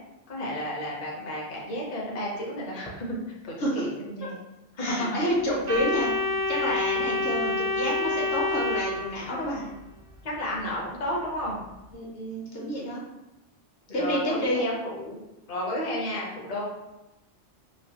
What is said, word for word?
Có thể là là bà bà cảm giác, ơ, nó ba chữ rồi đó. Còn tiết kiệm nữa nha. Ê, trộm vía nha, chắc là á này chơi bằng trực giác nó sẽ tốt hơn là dùng não đó bà. Chắc là ăn nợ cũng tốt, đúng hông? Ừm, ừm, đúng vậy đó. Tiếp đi, Rồi tiếp tiếp đi. theo phụ rồi tiếp theo nha, phụ đô.